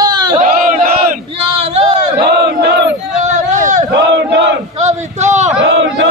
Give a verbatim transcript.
Down, down. T R S. Down, down. T R S. Down, down. Kavita. Down, down.